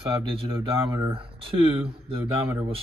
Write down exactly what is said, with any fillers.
five digit odometer to the odometer was